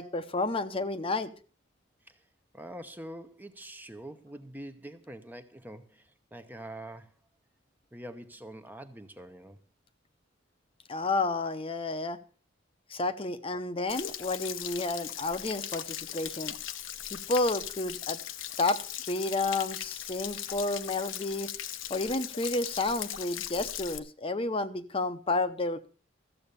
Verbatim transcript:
performance every night. Wow, so each show would be different, like you know, like uh, we have its own adventure, you know. Oh, yeah, yeah, yeah. Exactly. And then what if we had an audience participation? People could uh, tap rhythms, sing for melodies, or even trigger sounds with gestures. Everyone become part of the